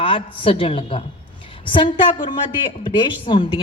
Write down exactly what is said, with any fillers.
ਆਦ ਸੱਜਣ ਲੱਗਾ। ਸੰਗਤਾਂ ਗੁਰਮਤਿ ਦੇ ਉਪਦੇਸ਼ ਸੁਣਦੀਆਂ